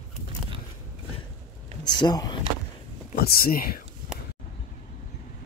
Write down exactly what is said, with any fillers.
So, let's see.